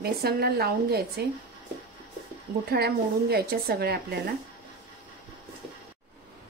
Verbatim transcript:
बेसनला लावून घ्यायचे, गुठळ्या मोडून घ्यायच्या सगळ्या आपल्याला।